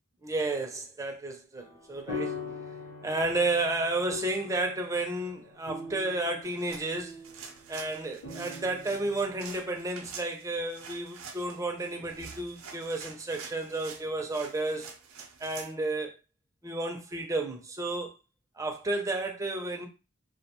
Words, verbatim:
Yes, that is the- so nice. And uh, I was saying that when after our teenagers, and at that time we want independence, like uh, we don't want anybody to give us instructions or give us orders, and uh, we want freedom. So after that, uh, when